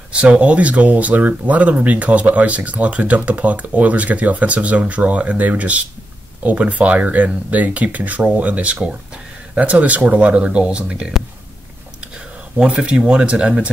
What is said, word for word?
So all these goals, were, a lot of them were being caused by icing. The Hawks would dump the puck, the Oilers get the offensive zone draw, and they would just open fire, and they keep control, and they score. That's how they scored a lot of their goals in the game. one fifty-one, it's an Edmonton